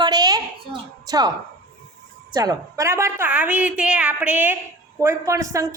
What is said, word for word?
વડે છ. ચાલો બરાબર. તો આવી રીતે આપણે કોઈ પણ સંખ્યા